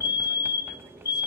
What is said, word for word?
(no speech)